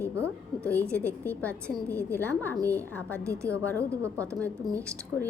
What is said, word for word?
দিব। তো এই যে দেখতেই পাচ্ছেন দিয়ে দিলাম। আমি আবার দ্বিতীয়বারও দেবো, প্রথমে একটু মিক্সড করি